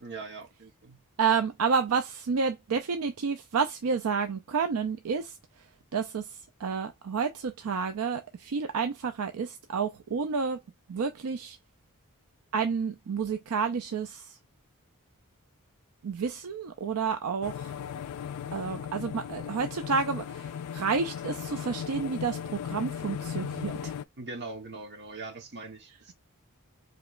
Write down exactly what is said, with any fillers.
Ja, ja, auf jeden Fall. Ähm, aber was mir definitiv, was wir sagen können, ist, dass es äh, heutzutage viel einfacher ist, auch ohne wirklich ein musikalisches Wissen oder auch, äh, also ma, heutzutage reicht es zu verstehen, wie das Programm funktioniert. Genau, genau, genau. Ja, das meine ich. Das